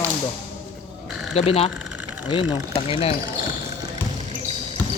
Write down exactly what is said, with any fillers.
Gabi na? O yun o, tangin na.